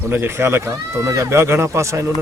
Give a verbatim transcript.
उनजे ख़्याल खां त उनजा ॿिया घणा पासा आहिनि।